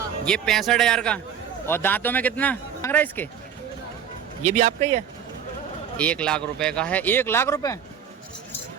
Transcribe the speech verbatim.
ये पैंसठ हजार का। और दांतों में कितना मांग रहा है इसके? ये भी आपका ही है। एक लाख रुपए का है। एक लाख रुपए